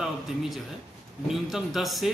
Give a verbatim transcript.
उद्यमी जो है न्यूनतम दस से